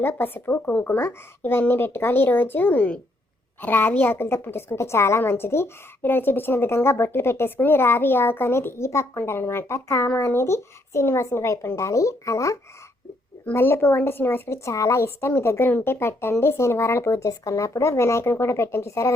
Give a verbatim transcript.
పసుపు కుంకుమ ఇవన్నీ పెట్టుకోవాలి. ఈరోజు రావి ఆకులతో పూజ చేసుకుంటే చాలా మంచిది. ఈరోజు చూపించిన విధంగా బొట్లు పెట్టేసుకుని రావి ఆకు అనేది ఈ పక్క ఉండాలన్నమాట, కామ అనేది శ్రీనివాసుని వైపు ఉండాలి. అలా మల్లెపువ్వు అంటే శ్రీనివాసుడికి చాలా ఇష్టం. మీ దగ్గర ఉంటే పెట్టండి. శనివారాలు పూజ చేసుకున్నప్పుడు వినాయకుని కూడా పెట్టండి. చూసారా